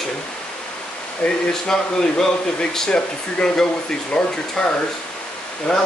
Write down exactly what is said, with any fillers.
It's not really relative except if you're going to go with these larger tires. And I